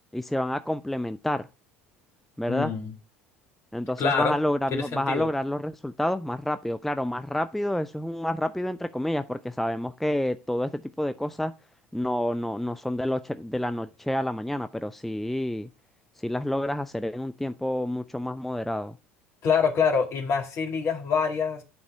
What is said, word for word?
y se van a complementar, ¿verdad? Mm, Entonces vas a claro, lograr, tiene lo- vas a sentido. lograr los resultados más rápido. Claro, más rápido, eso es un más rápido entre comillas, porque sabemos que todo este tipo de cosas no, no, no son de, loche- de la noche a la mañana, pero sí, sí las logras hacer en un tiempo mucho más moderado. Claro, claro, y más si ligas varias.